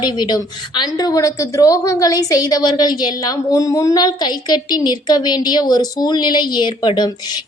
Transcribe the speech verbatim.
மாறிவிடும். அன்று உனக்கு துரோகங்களை செய்தவர்கள் எல்லாம் உன் முன்னால் கை கட்டி நிற்க வேண்டிய ஒரு சூழ்நிலை ஏற்படும்.